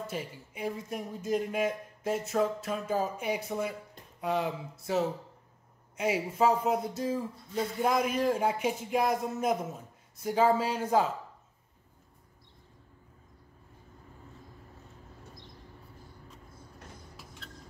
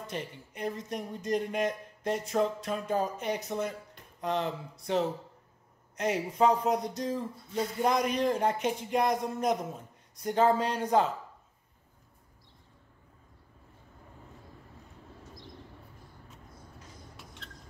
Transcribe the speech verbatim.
taking. Everything we did in that, that truck turned out excellent. Um, so, hey, without further ado, let's get out of here, and I'll catch you guys on another one. Cigar Man is out.